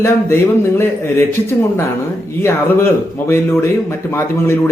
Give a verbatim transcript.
എല്ലാം ദൈവം നിങ്ങളെ രക്ഷിച്ചും കൊണ്ടാണ് ഈ അറിവുകൾ മൊബൈലിലൂടെയും മറ്റു മാധ്യമങ്ങളിലൂടെയും